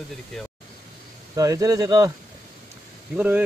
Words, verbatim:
보여드릴게요. 자, 예전에 제가 이거를